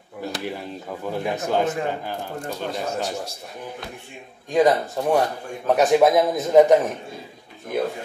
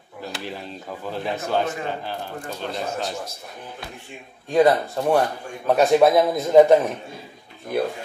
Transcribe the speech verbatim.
belum bilang Kapolda swasta, oh, udah, Kapolda swasta. swasta. Iya dah, semua. Makasih banyak ini sudah datang nih. Yo.